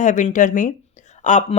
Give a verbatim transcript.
है विंटर में आप